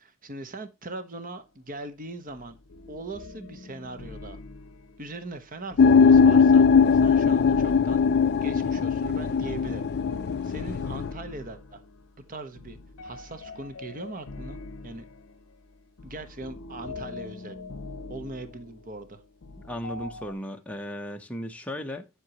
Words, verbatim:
Şimdi sen Trabzon'a geldiğin zaman olası bir senaryoda üzerinde Fener forması varsa sana şu anda çoktan geçmiş olsun ben diyebilirim. Senin Antalya'da bu tarz bir hassas konu geliyor mu aklına? Yani gerçekten Antalya özel olmayabilir bu arada. Anladım sorunu. Ee, şimdi şöyle